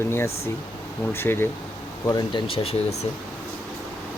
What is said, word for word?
নিয়ে আসছি মূল শেডে। কোয়ারেন্টাইন শেষ হয়ে গেছে,